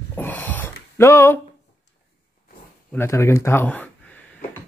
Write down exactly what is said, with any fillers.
Oh. Hello? Wala talagang tao.